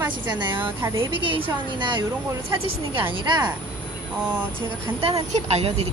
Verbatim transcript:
하시잖아요. 다 내비게이션이나 이런 걸로 찾으시는 게 아니라 어, 제가 간단한 팁 알려드릴게요.